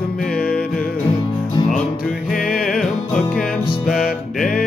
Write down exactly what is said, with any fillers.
committed unto him against that day.